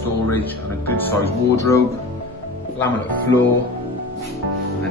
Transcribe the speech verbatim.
storage and a good sized wardrobe, laminate floor,